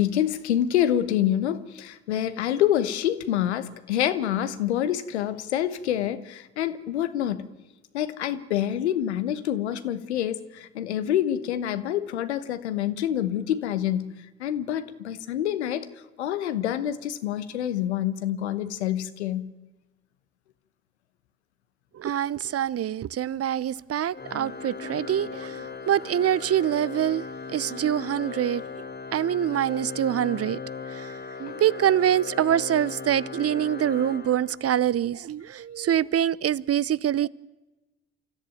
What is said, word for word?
Weekend skincare routine, you know, where I'll do a sheet mask, hair mask, body scrub, self care, and whatnot. Like, I barely manage to wash my face, and every weekend I buy products like I'm entering a beauty pageant. And but by Sunday night, all I've done is just moisturize once and call it self care. And Sunday, gym bag is packed, outfit ready, but energy level is two hundred. I mean, minus two hundred. We convinced ourselves that cleaning the room burns calories. Sweeping is basically